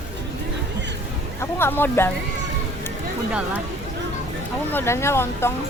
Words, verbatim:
Aku nggak modal. Modal lah. Aku modalnya lontong.